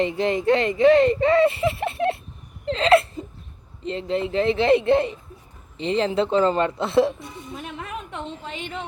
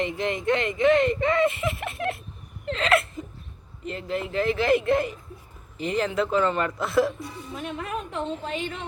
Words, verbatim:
ગઈ ગઈ ગઈ ગઈ એ ગઈ ગઈ ગઈ ગઈ એ અંધો કોનો મારતો મને મારો તો હું પૈરો